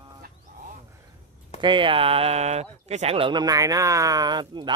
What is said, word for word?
Cái cái sản lượng năm nay nó đã